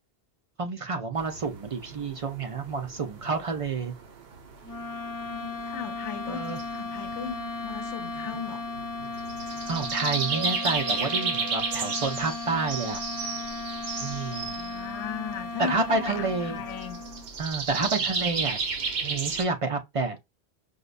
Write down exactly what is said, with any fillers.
เขามีข่าวว่ามรสุมมาดิพี่ช่วงเนี้ยมรสุมเข้าทะเลอ่าวไทยก็อ่าวไทยก็มรสุมเข้าหรออ่าวไทยไม่แน่ใจแต่ว่าได้ยินแบบแถวโซนภาคใต้เลยอ่ะแต่ถ้าไปทะเลอ่าแต่ถ้าไปทะเลอ่ะนี้ก็อยากไปอาบแดด